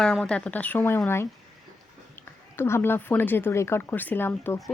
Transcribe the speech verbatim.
করার মতো এতটা সময়ও নাই, তো ভাবলাম ফোনে যেহেতু রেকর্ড করছিলাম তো